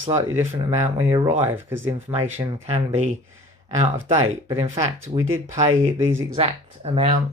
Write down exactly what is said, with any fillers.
slightly different amount when you arrive because the information can be out of date. But in fact, we did pay these exact amount